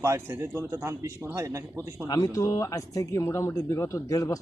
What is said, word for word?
বাড়ছে যে জমিতে ধান বিশ মণ হয় নাকি পঁচিশ মণ? আমি তো আজ থেকে মোটামুটি বিগত দেড় বছর